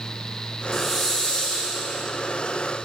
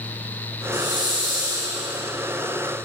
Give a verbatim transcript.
(no speech)